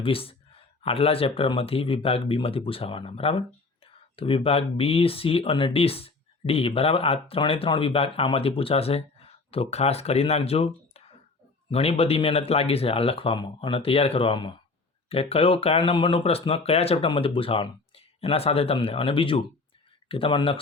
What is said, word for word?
વીસ આટલા ચેપ્ટરમાંથી વિભાગ બીમાંથી પૂછાવાના, બરાબર. તો વિભાગ બી, સી અને ડી ડી બરાબર આ ત્રણે ત્રણ વિભાગ આમાંથી પૂછાશે. તો ખાસ કરી નાખજો. ઘણી બધી મહેનત લાગી છે આ લખવામાં અને તૈયાર કરવામાં કે કયો કયા નંબરનો પ્રશ્ન કયા ચેપ્ટરમાંથી પૂછાવાનો એના સાથે તમને. અને બીજું કે તમારે